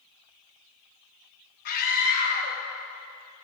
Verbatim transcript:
(no speech)